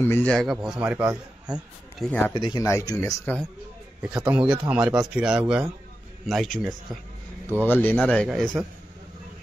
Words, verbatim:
मिल जाएगा, बहुत हमारे पास है। ठीक है, यहाँ पे देखिए नाइक जूमेक्स का है, ये ख़त्म हो गया था, हमारे पास फिर आया हुआ है नाइक जूमेक्स का। तो अगर लेना रहेगा ये सब